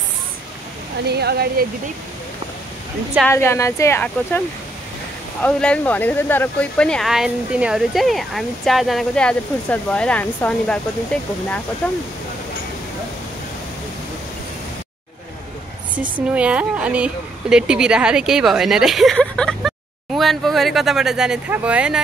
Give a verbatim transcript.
अनि अगाडि चाहिँ दिदी चारजना चाहिँ आएको छ। अरूलाई पनि भनेको थियो तर कोही पनि आएन तिनीहरू चाहिँ। हामी चारजनाको चाहिँ आज फुर्सद भएर हामी शनिबारको दिन चाहिँ घुम्न आएको छौँ। सिस्नु यहाँ अनि उसले टिभी राखेर केही भएन रे। मुहान पोखरी कताबाट जाने थाहा भएन।